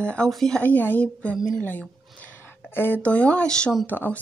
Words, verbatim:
او فيها اي عيب من العيوب. ضياع الشنطة او